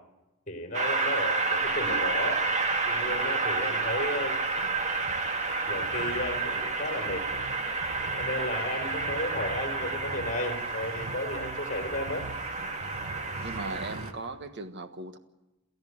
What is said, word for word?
thì nó, nó là cái trình nhỏ, tuy nhiên thì em thấy nhiều khi khá là mệt, cho nên là em cũng mới hỏi anh về cái vấn đề này, rồi có gì anh chia sẻ với em đó. Nhưng mà em có cái trường hợp cụ thể